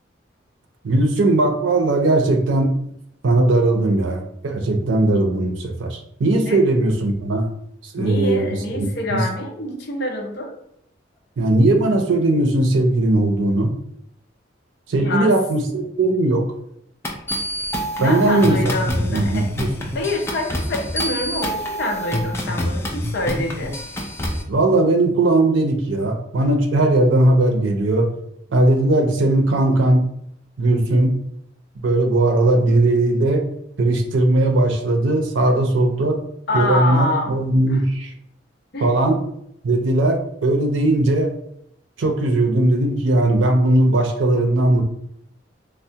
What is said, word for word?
Gülsüm bak vallahi gerçekten sana darıldım ya. Gerçekten darıldım bu sefer. Niye Ne, söylemiyorsun bana? Ee, niye, niye sevgilin- Selami? Niçin darıldın? Ya niye bana söylemiyorsun sevgilin olduğunu? Sevgili Ya s- yapmışsın, benim yok. Benden nereden niye duydun? saklıyorsun? Hayır, saklı saklamıyorum ama kimden duydun sen bunu? Kim söyledi? Vallahi benim kulağım delik ya. Bana ç- her yerden haber geliyor. Ya dediler ki senin kankan Gülsüm böyle bu aralar birileriyle karıştırmaya başladı. Sağda solda görenler Aa, olmuş falan dediler. Öyle deyince çok üzüldüm. Dedim ki yani ben bunu başkalarından mı